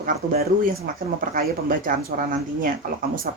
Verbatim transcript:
kartu baru yang semakin memperkaya pembacaan suara nantinya. Kalau kamu